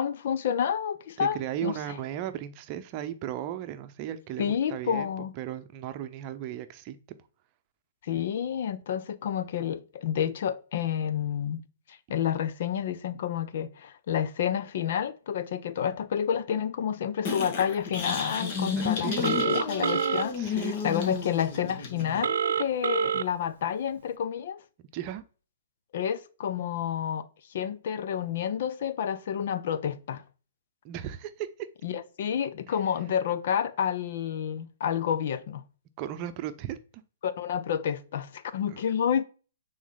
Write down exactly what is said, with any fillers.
han funcionado, Te quizás, creáis no una sé. nueva princesa ahí progre, no sé, y al que le gusta Sí, bien, pues, po. pero no arruinéis algo que ya existe, pues. Sí, entonces como que, el- de hecho, en, en las reseñas dicen como que la escena final, tú cachai que todas estas películas tienen como siempre su batalla final contra las brujas, la cuestión. La cosa es que la escena final de la batalla, entre comillas, ¿Ya? es como gente reuniéndose para hacer una protesta y así como derrocar al, al gobierno Con una protesta. con una protesta, así como que, ¡ay!